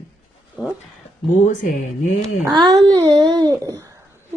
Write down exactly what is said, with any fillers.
어? 모세는 아니